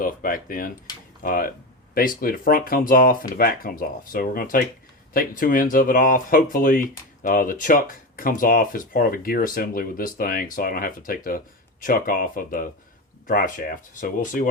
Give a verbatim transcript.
stuff back then. Uh, basically, the front comes off and the back comes off. So we're going to take take the two ends of it off. Hopefully, uh, the chuck comes off as part of a gear assembly with this thing, so I don't have to take the chuck off of the drive shaft. So we'll see what